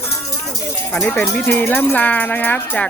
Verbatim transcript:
อันนี้เป็นพิธีล่ำลานะครับจาก